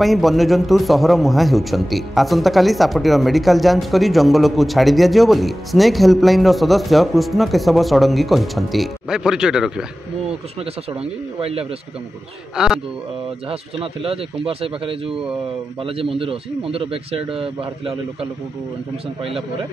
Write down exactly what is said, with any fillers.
वन्यजंतु सहर मुहां होउछंती। आसंताकाली सापटीर मेडिकल जांच करी जंगल को छाड़ी दिया जियो बोली स्नेक हेल्पलाइन रो सदस्य कृष्ण केशव षडंगी कहिसंती। भाई परिचय रखिबा मो Krishna Keshav Sarangi wild life rescue काम करू। तो जहाँ सूचना थिला जे कुंभार साई पाखरे जो बालाजी मंदिर अछि मंदिर बैक साइड बाहर थिला लोकल लोक इनफॉरमेशन पाइला परे